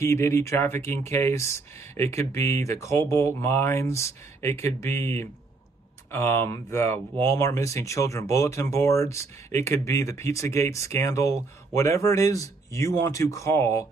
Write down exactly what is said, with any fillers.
P. Diddy trafficking case. It could be the cobalt mines. It could be um, the Walmart missing children bulletin boards. It could be the Pizzagate scandal. Whatever it is you want to call